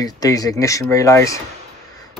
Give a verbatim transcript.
these ignition relays.